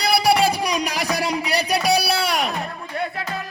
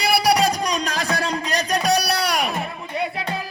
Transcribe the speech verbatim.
బ్రతుకు నాశనం చేసేటోళ్ళ